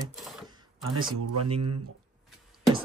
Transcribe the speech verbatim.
unless you're running